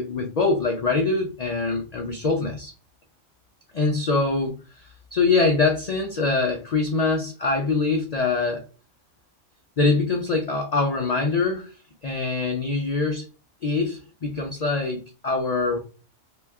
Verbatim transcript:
with both like gratitude and, and resolveness. And so so yeah, in that sense, uh, Christmas, I believe that that it becomes like our, our reminder, and New Year's Eve becomes like our